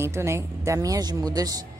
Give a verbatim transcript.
né, das minhas mudas